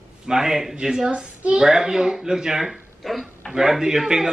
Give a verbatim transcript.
My hand, just grab your, look John, grab the, your finger